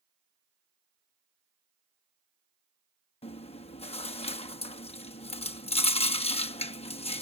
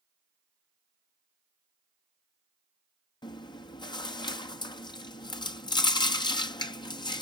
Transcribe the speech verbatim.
(no speech)